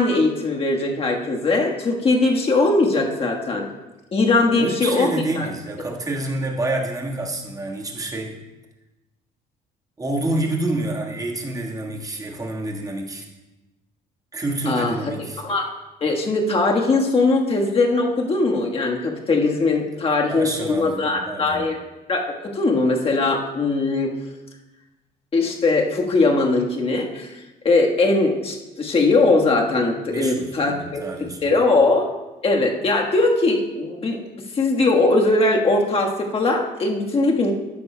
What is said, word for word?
eğitimi verecek herkese. Türkiye diye bir şey olmayacak zaten. İran diye bir şey olmayacak. Kapitalizm de bayağı dinamik aslında. Yani hiçbir şey olduğu gibi durmuyor. Yani eğitim de dinamik, ekonomi de dinamik, kültür de dinamik. Ama e, şimdi tarihin sonu tezlerini okudun mu? Yani kapitalizmin tarihin sonuna da, dair okudun mu? Mesela işte Fukuyama'nınkini. Ee, en şeyi o zaten, takip ettikleri o. Evet, ya diyor ki siz diyor o özel Orta Asya falan, bütün hepin